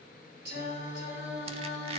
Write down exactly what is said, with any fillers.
time.